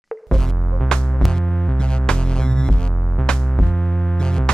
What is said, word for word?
(no speech)